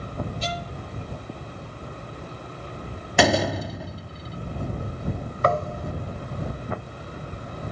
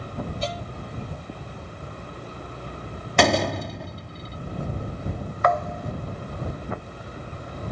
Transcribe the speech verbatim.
(no speech)